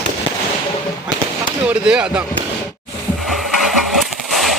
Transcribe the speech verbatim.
சாமி வருது அதான்.